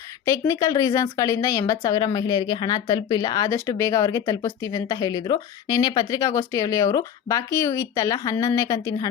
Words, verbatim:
Technical ರೀಸನ್ಸ್ಗಳಿಂದ ಎಂಬತ್ತು ಸಾವಿರ ಮಹಿಳೆಯರಿಗೆ ಹಣ ತಲುಪಿಲ್ಲ, ಆದಷ್ಟು ಬೇಗ ಅವರಿಗೆ ತಲುಪಿಸ್ತೀವಿ ಅಂತ ಹೇಳಿದರು. ನಿನ್ನೆ ಪತ್ರಿಕಾಗೋಷ್ಠಿಯಲ್ಲಿ ಅವರು ಬಾಕಿ ಇತ್ತಲ್ಲ ಹನ್ನೊಂದನೇ ಕಂತಿನ ಹಣ